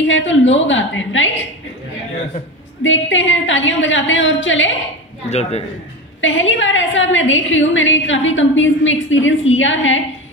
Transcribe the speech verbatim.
है तो लोग आते हैं, राइट? yes. देखते हैं, तालियां बजाते हैं और चले जाते हैं। पहली बार ऐसा मैं देख रही हूँ, मैंने काफी कंपनीज में एक्सपीरियंस लिया है